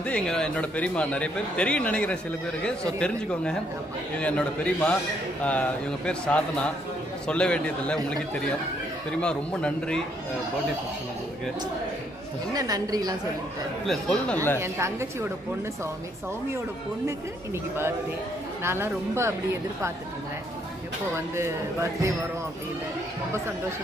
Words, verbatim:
வந்து எங்க என்னோட பெரியம்மா நிறைய பேர் தெரியும் நினைக்கிறேன் சில பேருக்கு. ஸோ தெரிஞ்சுக்கோங்க, இவங்க என்னோட பெரியம்மா. இவங்க பேர் சாதனா, சொல்ல வேண்டியதில்லை, உங்களுக்கே தெரியும். பெரியம்மா ரொம்ப நன்றி பர்த்டே ஃபங்க்ஷன் உங்களுக்கு. என்ன நன்றிலாம் சொல்லிட்டேன் இல்லை சொல்லணும்ல. என் தங்கச்சியோட பொண்ணு சௌமி, சௌமியோட பொண்ணுக்கு இன்னைக்கு பர்த்டே. நான்லாம் ரொம்ப அப்படி எதிர்பார்த்துட்டு இருந்தேன் எப்போ வந்து பர்த்டே வரும் அப்படின்னு. ரொம்ப சந்தோஷம்.